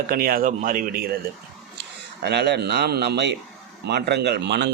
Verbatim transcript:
கனியாக மாறிவிடுகிறது. அதனால் நாம் நம்மை மாற்றங்கள் மனங்கள்